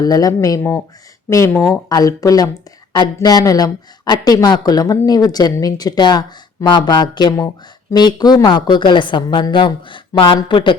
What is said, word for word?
అల్లలం మేము మేము అల్పులం అజ్ఞానులం అట్టి మా కులమును నీవు జన్మించుట మా భాగ్యము. మీకు మాకు గల సంబంధం మాన్పుట